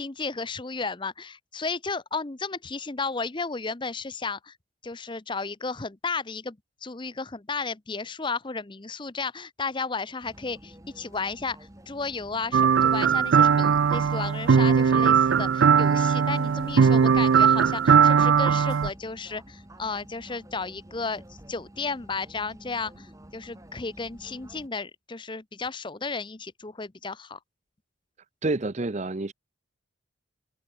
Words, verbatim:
经济和疏远嘛，所以就哦，你这么提醒到我，因为我原本是想就是找一个很大的一个租一个很大的别墅啊或者民宿，这样大家晚上还可以一起玩一下桌游啊什么，就玩一下那些什么类似狼人杀就是类似的游戏。但你这么一说，我感觉好像是不是更适合就是呃就是找一个酒店吧，这样这样就是可以跟亲近的就是比较熟的人一起住会比较好。对的对的，你